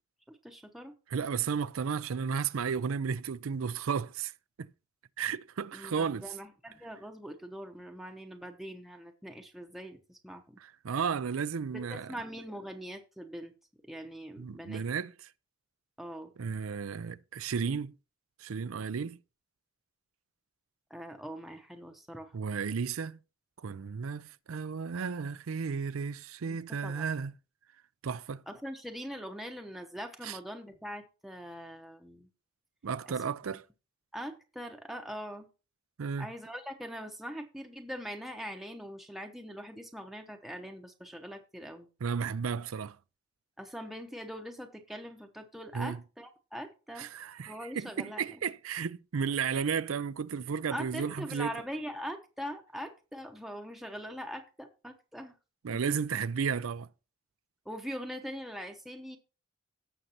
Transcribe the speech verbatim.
شفت الشطاره. لا بس انا ما اقتنعتش ان انا هسمع اي اغنيه من اللي انت قلتين دول خالص. لا ده خالص. محتاجه غصب واقتدار، ما علينا بعدين هنتناقش في ازاي تسمعهم. اه انا لازم بتسمع آه، مين مغنيات بنت يعني بنات؟ بنات. اه. آه شيرين، شيرين اياليل. اه آه، معايا حلوه الصراحه. واليسا، كنا في اواخر آه، طبعا. الشتاء. تحفه. اصلا شيرين الاغنيه اللي منزلها في رمضان بتاعت آه، اكتر اسمها اكتر. اكتر. اه اه. آه. عايزه اقول لك انا بسمعها كتير جدا مع انها اعلان، ومش العادي ان الواحد يسمع اغنيه بتاعت اعلان، بس بشغلها كتير قوي. انا بحبها بصراحه. اصلا بنتي يا دوب لسه بتتكلم فبتقعد تقول آه. اكتر اكتر، هو يشغلها. من الاعلانات، آه، من كتر الفرجه على اه التلفزيون تركب حفظتها. العربيه اكتر اكتر، فهو مشغل لها اكتر اكتر. ما لازم تحبيها طبعا. وفي اغنيه تانية للعسيلي،